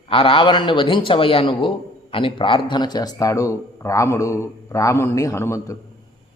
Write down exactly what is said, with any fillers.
ఆ రావణుణ్ణి వధించవయ్యా నువ్వు అని ప్రార్థన చేస్తాడు రాముడు రాముణ్ణి హనుమంతుడు.